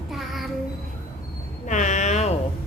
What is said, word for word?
Tan. Nào.